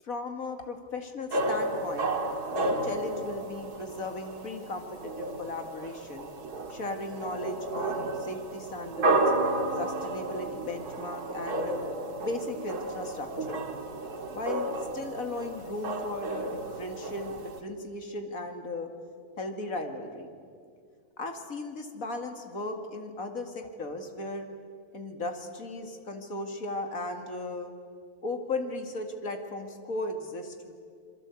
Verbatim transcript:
From a professional standpoint, the challenge will be preserving pre competitive collaboration, sharing knowledge on safety standards, sustainability benchmark, and basic infrastructure, while still allowing room for uh, differentiation, differentiation and uh, healthy rivalry. I've seen this balance work in other sectors where industries, consortia, and uh, open research platforms coexist